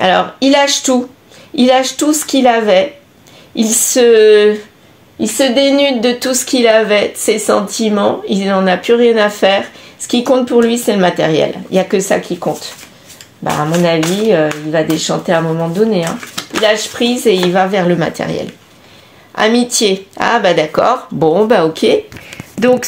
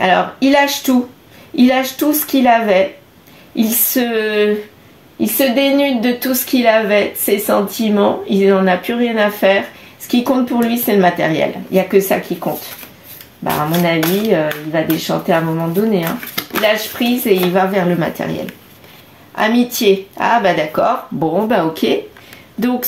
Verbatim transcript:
Alors, il lâche tout. Il lâche tout ce qu'il avait. Il se, il se dénude de tout ce qu'il avait, de ses sentiments. Il n'en a plus rien à faire. Ce qui compte pour lui, c'est le matériel. Il n'y a que ça qui compte. Bah, à mon avis, euh, il va déchanter à un moment donné. Hein. Il lâche prise et il va vers le matériel. Amitié. Ah, bah d'accord. Bon, bah ok. Donc,